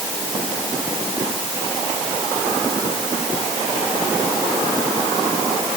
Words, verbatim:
(no speech)